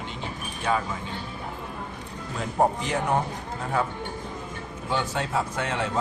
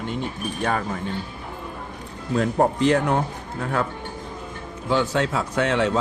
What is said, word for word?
อันนี้หนีบบีบยากหน่อยนึงเหมือนปอเปี๊ยะเนาะนะครับก็ไส้ผักไส้อะไร